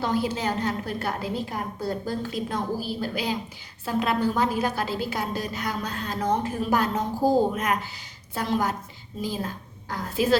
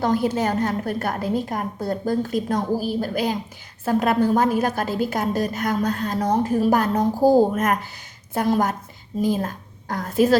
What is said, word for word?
ต่อเฮ็ดแล้วนะคะเพิ่นก็ได้มีการเปิดเบิ่งคลิปน้องอุ้งอิงเหมือนแองสำหรับมื้อวานนี้แล้วก็ได้มีการเดินทางมาหาน้องถึงบ้านน้องคู่นะคะจังหวัดนี่ล่ะอ่าศรีสะ